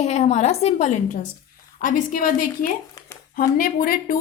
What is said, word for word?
है हमारा simple interest. अब इसके बाद देखिए हमने पूरे टू